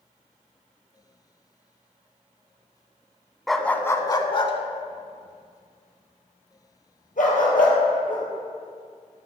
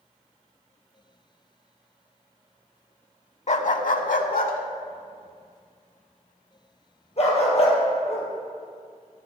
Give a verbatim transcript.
(no speech)